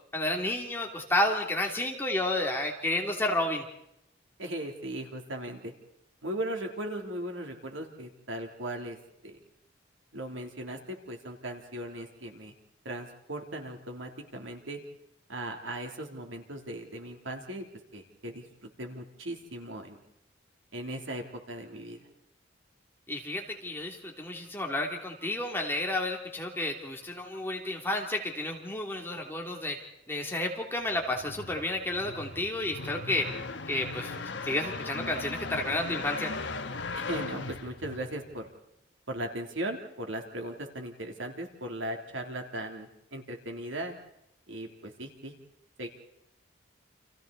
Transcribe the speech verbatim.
cuando era niño, acostado en el canal cinco y yo, ah, queriendo ser Robin. Sí, justamente. Muy buenos recuerdos, muy buenos recuerdos que tal cual, este, lo mencionaste, pues son canciones que me transportan automáticamente a, a esos momentos de, de mi infancia y pues que, que disfruté muchísimo en, en esa época de mi vida. Y fíjate que yo disfruté muchísimo hablar aquí contigo, me alegra haber escuchado que tuviste una muy bonita infancia, que tienes muy bonitos recuerdos de, de esa época, me la pasé súper bien aquí hablando contigo y espero que, que pues sigas escuchando canciones que te recuerdan a tu infancia. No, pues muchas gracias por, por la atención, por las preguntas tan interesantes, por la charla tan entretenida y pues sí, sí, sí,